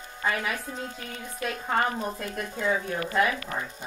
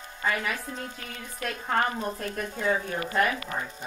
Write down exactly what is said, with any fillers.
All right, nice to meet you. You just stay calm. We'll take good care of you, okay? All right.